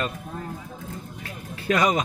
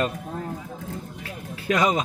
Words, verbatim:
क्या हुआ?